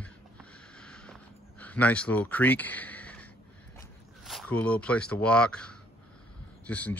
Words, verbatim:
Nice little creek. Cool little place to walk. Just enjoy.